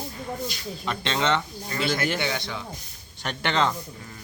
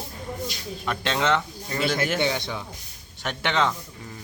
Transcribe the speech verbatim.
আর ট্যাংরা বিলে দিয়ে ষাট টাকা।